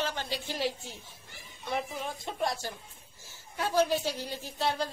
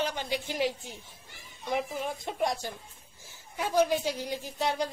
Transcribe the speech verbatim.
देखी ले ছোট আছেন কাপড় বেচে গিলেছি তারপর